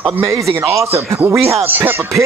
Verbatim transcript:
amazing and awesome. We have Peppa Pig.